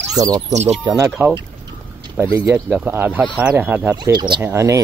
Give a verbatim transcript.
चलो अब तुम लोग चना खाओ। पहले ये देखो आधा खा रहे हैं आधा फेंक रहे हैं। अने